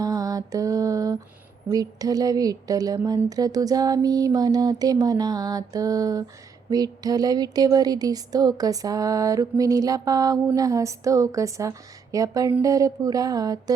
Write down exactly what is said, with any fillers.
मनात. विठ्ठल विठ्ठल मंत्र तुझा मी म्हणते मनात. विठ्ठल विटेवरी दिसतो कसा, रुक्मिणीला पाहून हसतो कसा या पंढरपुरात.